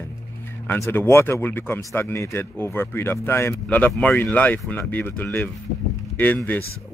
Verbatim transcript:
And so the water will become stagnated over a period of time. A lot of marine life will not be able to live in this